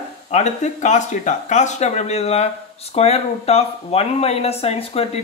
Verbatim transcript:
அடுத்து cos theta. Cos theta எப்படி எழுதலாம்? Square root of one minus sin square theta